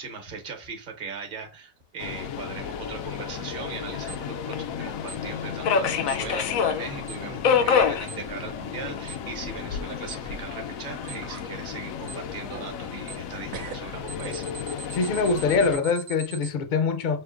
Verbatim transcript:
próxima fecha FIFA que haya, eh, cuadremos otra conversación y analicemos los próximos partidos de próxima estación, el gol de cara al mundial, y si Venezuela clasifica al repechaje, y si quieres seguir compartiendo datos y estadísticas sobre ambos países. Sí, sí me gustaría, la verdad es que de hecho disfruté mucho